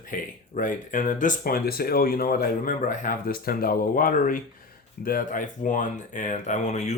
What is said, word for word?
pay, right? And at this point they say, oh, you know what, I remember I have this ten dollar lottery that I've won and I want to use